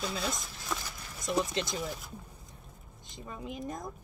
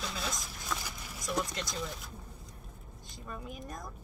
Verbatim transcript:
in this. So let's get to it. She wrote me a note.